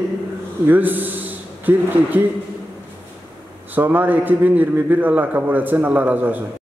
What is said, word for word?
yüz kırk iki Somali iki bin yirmi bir Allah kabul etsin, Allah razı olsun.